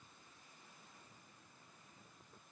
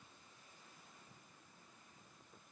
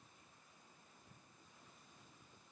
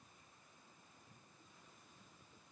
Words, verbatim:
(no speech)